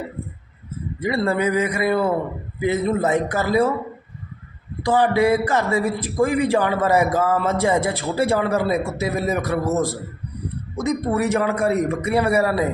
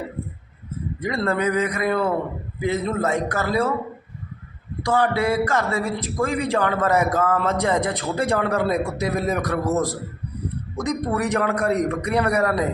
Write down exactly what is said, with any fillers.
ਜਿਹੜੇ ਨਵੇਂ ਵੇਖ ਰਹੇ ਹੋ पेज ਨੂੰ लाइक कर लियो। ਤੁਹਾਡੇ घर ਦੇ ਵਿੱਚ कोई भी जानवर है, गां मझ है ਜਾਂ छोटे जानवर ने, कुत्ते बिल्ले खरगोश, ਉਹਦੀ पूरी जानकारी, बकरियां वगैरह ने